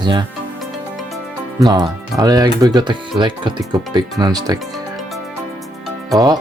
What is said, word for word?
nie? No, ale jakby go tak lekko tylko pyknąć, tak... O!